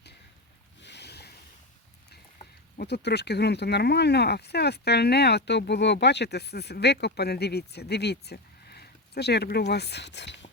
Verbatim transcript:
Отут трошки ґрунту нормально, а все остальне, ото було, бачите, викопане, дивіться, дивіться. Це ж я роблю у вас